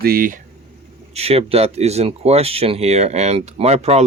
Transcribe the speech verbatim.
the chip that is in question here, and my problem